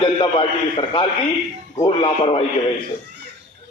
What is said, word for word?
जनता party की सरकार की घोर लापरवाही की वजह से।